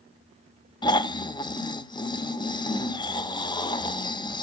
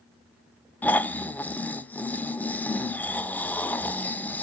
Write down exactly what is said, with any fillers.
(no speech)